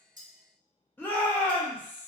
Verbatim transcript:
Lance!